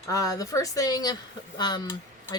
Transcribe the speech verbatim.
Uh, the first thing um, I